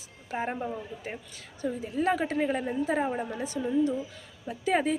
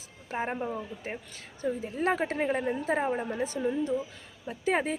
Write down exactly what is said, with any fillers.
ಪ್ರಾರಂಭವಾಗುತ್ತೆ. So ಇದೆಲ್ಲ ಘಟನೆಗಳ ನಂತರ ಅವಳ ಮನಸ್ಸು ನೊಂದು ಮತ್ತೆ ಅದೇ